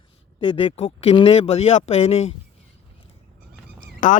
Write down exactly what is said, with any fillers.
ਤੇ ਦੇਖੋ ਕਿੰਨੇ ਵਧੀਆ ਪਏ ਨੇ। ਆ